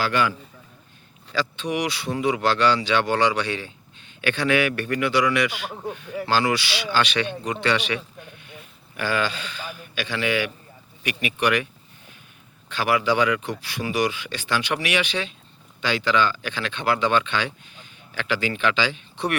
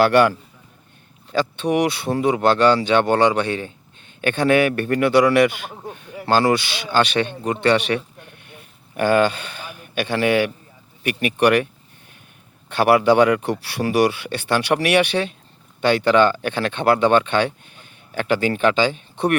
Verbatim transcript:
বাগান, এত সুন্দর বাগান যা বলার বাহিরে। এখানে বিভিন্ন ধরনের মানুষ আসে, ঘুরতে আসে, এখানে পিকনিক করে, খাবার দাবারের খুব সুন্দর স্থান সব নিয়ে আসে, তাই তারা এখানে খাবার দাবার খায়, একটা দিন কাটায়। খুবই